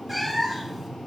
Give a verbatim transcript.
(no speech)